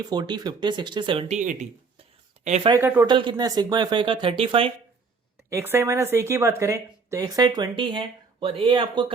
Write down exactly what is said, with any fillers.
Forty, fifty, sixty, seventy, eighty. F I का total कितना है, सिग्मा एफ आई का थर्टी फाइव। एक्स आई minus ए की बात करें तो एक्स आई ट्वेंटी है और ए आपको